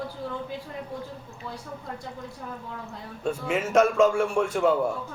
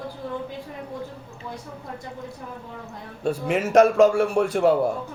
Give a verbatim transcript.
প্রচুর ওর পেছনে প্রচুর পয়সাও খরচা করেছে আমার বড় ভাই। মেন্টাল প্রবলেম বলছে বাবা।